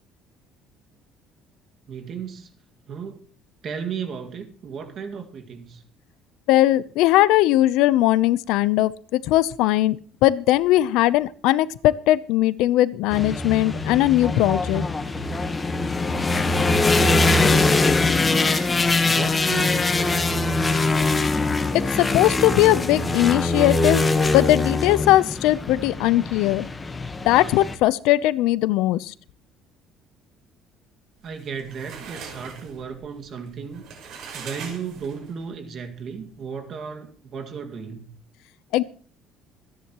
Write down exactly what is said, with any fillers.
Meetings? Huh? Tell me about it. What kind of meetings? Well, we had a usual morning standoff, which was fine, but then we had an unexpected meeting with management and a new project. It's supposed to be a big initiative, but the details are still pretty unclear. That's what frustrated me the most. I get that it's hard to work on something when you don't know exactly what are what you are doing.